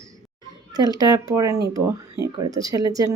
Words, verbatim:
তেলটা পরে নিব এ করে, তো ছেলের জন্য